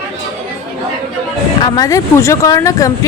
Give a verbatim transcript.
আমাদের পুজো করানো কমপ্লিট